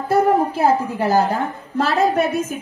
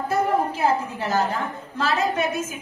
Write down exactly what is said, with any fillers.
ಮತ್ತೋರ್ವ ಮುಖ್ಯ ಅತಿಥಿಗಳಾದ model baby